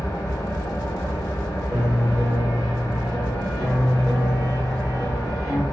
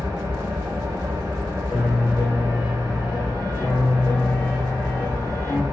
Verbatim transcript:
(no speech)